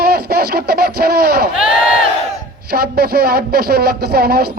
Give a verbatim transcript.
honours pass করতে পারছে না, সাত বছর আট বছর লাগতেছে অনার্স